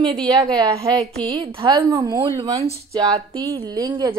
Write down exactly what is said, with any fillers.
में दिया गया है कि धर्म, मूल, वंश, जाति, लिंग